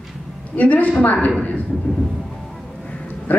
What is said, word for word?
इन्द्रेश कुमारले भने